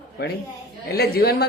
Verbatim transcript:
એટલે જીવનમાં